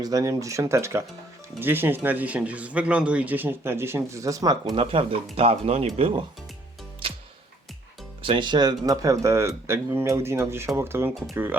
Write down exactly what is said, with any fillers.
zdaniem dziesiąteczka. dziesięć na dziesięć z wyglądu i dziesięć na dziesięć ze smaku. Naprawdę dawno nie było. W sensie naprawdę, jakbym miał Dino gdzieś obok, to bym kupił.